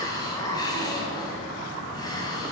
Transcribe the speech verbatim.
(no speech)